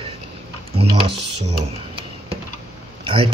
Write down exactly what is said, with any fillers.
o nosso